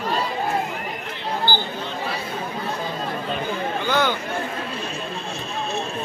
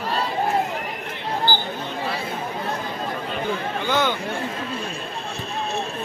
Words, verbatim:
Hello.